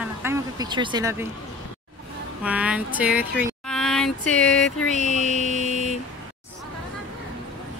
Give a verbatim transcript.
Ay, magpipicture sila, be. One, two, three. One, two, three.